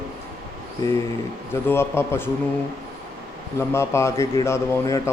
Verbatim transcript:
ਤੇ ਜਦੋਂ ਆਪਾਂ ਪਸ਼ੂ ਨੂੰ ਲੰਮਾ ਪਾ ਕੇ ਗੇੜਾ ਦਵਾਉਂਦੇ ਹਾਂ